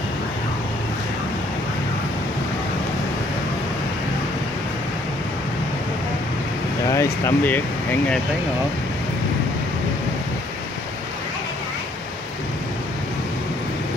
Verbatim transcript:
Rồi, tạm biệt, hẹn ngày tới ngộ.